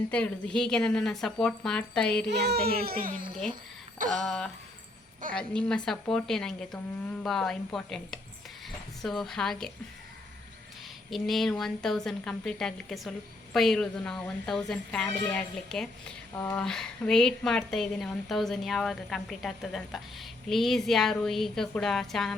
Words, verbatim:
ಅಂತ ಹೇಳೋದು, ಹೀಗೆ ನನ್ನನ್ನು ಸಪೋರ್ಟ್ ಮಾಡ್ತಾ ಇರಿ ಅಂತ ಹೇಳ್ತೀನಿ ನಿಮಗೆ. ನಿಮ್ಮ ಸಪೋರ್ಟೇ ನನಗೆ ತುಂಬ ಇಂಪಾರ್ಟೆಂಟ್. ಸೊ ಹಾಗೆ ಇನ್ನೇನು ಒನ್ ತೌಸಂಡ್ ಕಂಪ್ಲೀಟ್ ಆಗಲಿಕ್ಕೆ ಸ್ವಲ್ಪ ಇರೋದು, ನಾವು ಒನ್ ತೌಸಂಡ್ ಫ್ಯಾಮಿಲಿ ಆಗಲಿಕ್ಕೆ ವೆಯ್ಟ್ ಮಾಡ್ತಾಯಿದ್ದೀನಿ ಒನ್ ತೌಸಂಡ್ ಯಾವಾಗ ಕಂಪ್ಲೀಟ್ ಆಗ್ತದೆ ಅಂತ. ಪ್ಲೀಸ್ ಯಾರು ಈಗ ಕೂಡ ಚಾನಲ್